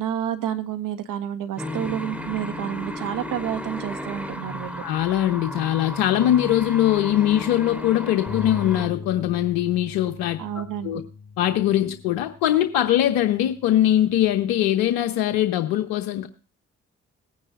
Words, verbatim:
ఆహ్, దాని గు మీద కానివ్వండి, వస్తువుల మీద కానివ్వండి, చాలా ప్రభావితం చేస్తూ ఉంటున్నారు వీళ్ళు. చాలా అండి. చాలా. చాలామంది ఈ రోజుల్లో ఈ మీషోలో కూడా పెడుతూనే ఉన్నారు. కొంతమంది మీషో ప్లాట్‌ఫామ్స్ అవునండి. వాటి గురించి కూడా. కొన్ని పర్లేదండి. కొన్నేంటి అంటే ఏదైనా సరే డబ్బుల కోసం